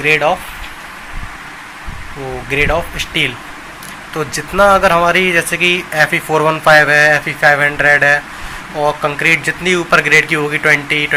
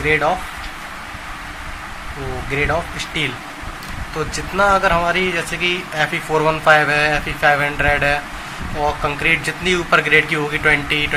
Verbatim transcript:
Grade of वो grade of steel. तो जितना अगर हमारी जैसे कि F E four one five है, एफ ई फाइव हंड्रेड है और कंक्रीट जितनी ऊपर ग्रेड की होगी ट्वेंटी